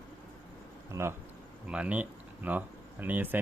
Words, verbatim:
เนาะประมาณนี้เนาะอันนี้เส้น